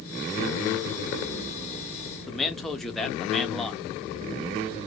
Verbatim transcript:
The man told you that, and the man lied.